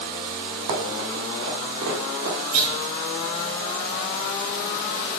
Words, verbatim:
(no speech)